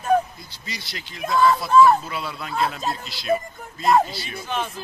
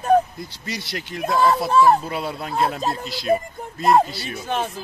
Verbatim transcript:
Hiçbir şekilde AFAD'dan buralardan gelen bir kişi yok. Bir kişi yok.